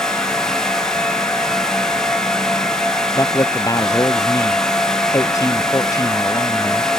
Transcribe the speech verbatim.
That's what's about is old, you know, thirteen to fourteen hour long, man.